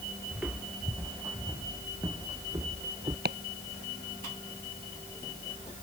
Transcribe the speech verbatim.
(no speech)